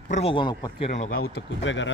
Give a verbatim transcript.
prvog onog parkiranog auta koji dve